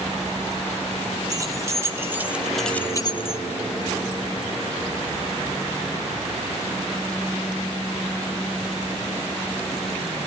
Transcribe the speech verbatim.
(no speech)